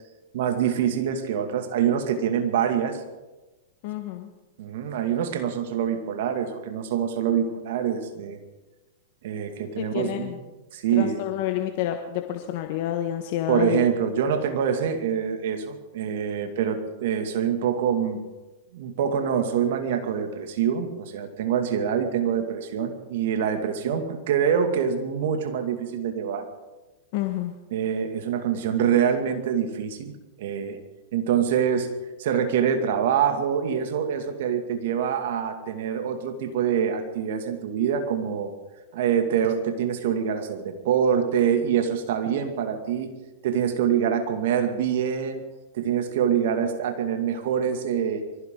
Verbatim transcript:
más difíciles que otras. Hay unos que tienen varias. Uh-huh. Mm, hay unos que no son solo bipolares o que no somos solo bipolares. Eh, eh, que tenemos, tienen sí, trastorno de límite de personalidad y ansiedad. Por ejemplo, yo no tengo ese, eh, eso, eh, pero eh, soy un poco, un poco no, soy maníaco depresivo, o sea, tengo ansiedad y tengo depresión, y la depresión creo que es mucho más difícil de llevar. Uh-huh. Eh, es una condición realmente difícil. Eh, entonces se requiere de trabajo y eso, eso te, te lleva a tener otro tipo de actividades en tu vida, como eh, te, te tienes que obligar a hacer deporte y eso está bien para ti, te tienes que obligar a comer bien, te tienes que obligar a, a tener mejores, eh,